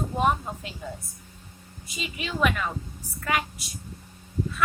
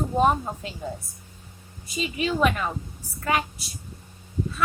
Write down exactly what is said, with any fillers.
to warm her fingers. She drew one out. Scratch.